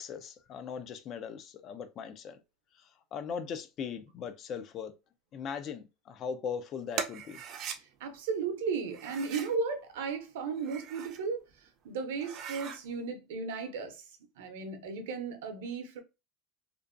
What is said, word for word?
success, uh, not just medals, uh, but mindset, uh, not just speed, but self worth. Imagine how powerful that would be. Absolutely. And you know what I found most beautiful? The way sports unit, unite us. I mean, uh, you can uh, be